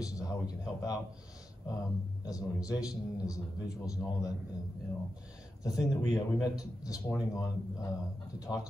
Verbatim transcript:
how we can help out um, as an organization, as individuals, and all of that. And, you know, the thing that we uh, we met this morning on uh, to talk